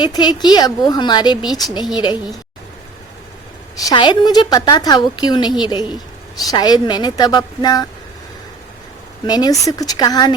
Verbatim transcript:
थे कि अब वो हमारे बीच नहीं रही। शायद मुझे पता था वो क्यों नहीं रही। शायद मैंने तब अपना मैंने उससे कुछ कहा नहीं।